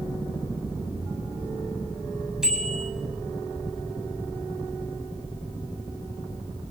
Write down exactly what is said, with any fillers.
(no speech)